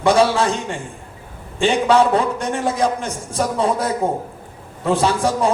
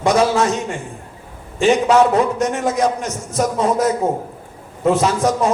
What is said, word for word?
बदलना ही नहीं है। एक बार वोट देने लगे अपने सांसद महोदय को, तो सांसद महोदय